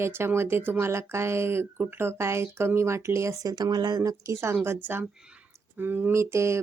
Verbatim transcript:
याच्यामध्ये तुम्हाला काय कुठलं काय कमी वाटले असेल तर मला नक्की सांगत जा. मी ते